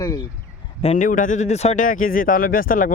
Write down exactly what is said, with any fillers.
ভেন্ডি উঠাতে যদি ছয় টাকা কেজি তাহলে বেচতে লাগবে